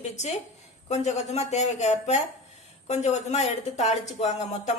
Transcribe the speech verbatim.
வச்சு கொஞ்சம் கொஞ்சமா தேவைக்கேற்ப கொஞ்சம் கொஞ்சமா எடுத்து தாளிச்சுக்குவாங்க மொத்தமா.